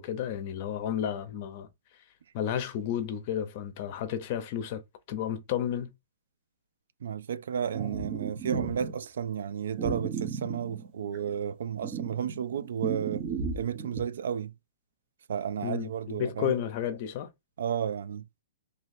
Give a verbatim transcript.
كده، يعني لو عملة ما ملهاش وجود وكده، فانت حاطط فيها فلوسك بتبقى مطمن. مع الفكرة إن في عملات أصلا يعني ضربت في السماء وهم أصلا ملهمش وجود وقيمتهم زادت قوي. فأنا عادي مم. برضو البيتكوين فاهم. والحاجات دي صح؟ اه يعني